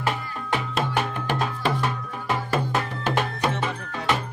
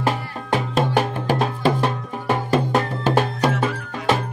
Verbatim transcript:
(no speech)